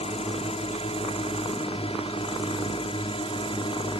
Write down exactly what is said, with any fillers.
(no speech)